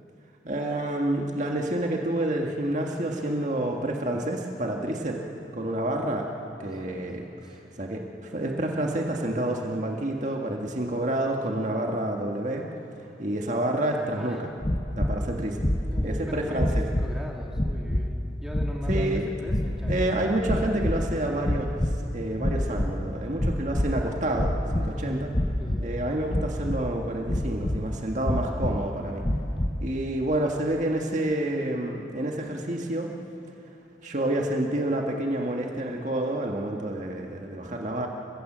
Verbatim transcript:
Eh, las lesiones que tuve del gimnasio haciendo press francés para tríceps con una barra que saqué. Es press francés, está sentados en un banquito, cuarenta y cinco grados, con una barra W, y esa barra es transnuca, está para hacer tríceps. Ese es press francés. Yo de normal sí, eh, hay mucha gente que lo hace a varios, eh, varios ángulos. Hay muchos que lo hacen acostado, ciento ochenta. Eh, a mí me gusta hacerlo a cuarenta y cinco, así más sentado, más cómodo para mí. Y bueno, se ve que en ese, en ese ejercicio yo había sentido una pequeña molestia en el codo al momento de, de bajar la barra.